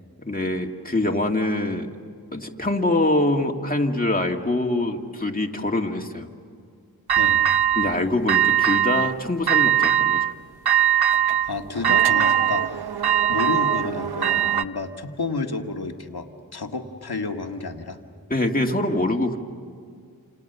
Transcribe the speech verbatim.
근데 그 영화는 평범한 줄 알고 둘이 결혼을 했어요. 네. 근데 알고 보니까 둘 다 청부살인업자였던 거죠. 아, 둘 다 그러니까 모르고 결혼한 거예요? 뭔가 첩보물적으로 이렇게 막 작업하려고 한 게 아니라? 네, 그게 서로 모르고